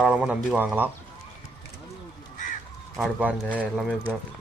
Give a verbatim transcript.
தாராளமாக நம்பி வாங்கலாம். ஆடு பாருங்கள் எல்லாமே